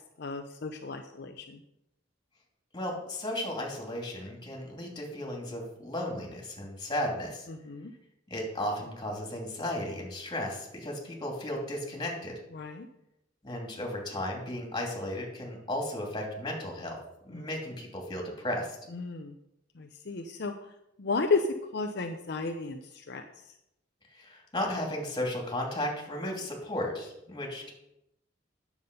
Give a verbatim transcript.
of social isolation? Well, social isolation can lead to feelings of loneliness and sadness. Hmm. It often causes anxiety and stress because people feel disconnected. Right. And over time, being isolated can also affect mental health, making people feel depressed. Mm, I see. So, why does it cause anxiety and stress? Not having social contact removes support, which